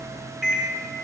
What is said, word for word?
(no speech)